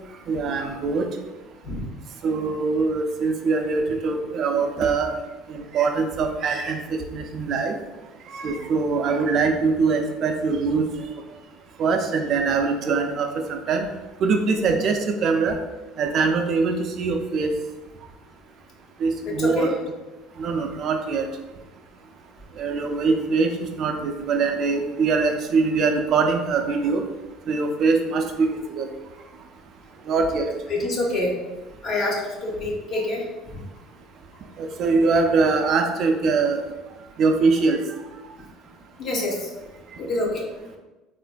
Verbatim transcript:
Yeah, I'm good. So, since we are here to talk about the importance of health and fitness in life, so, so I would like you to express your views first, and then I will join after some time. Could you please adjust your camera as I'm not able to see your face? Please It's okay. more. No, no, not yet. Uh, your wa- face is not visible, and uh, we are actually we are recording a video, so your face must be visible. Not yet. It is okay. I asked to be K K. Uh, So you have uh, asked uh, the officials. Yes, yes. It is okay.